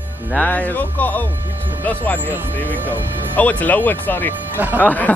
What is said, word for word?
No. Look, oh, which, that's one, yes, there we go. Oh, it's lowered, sorry.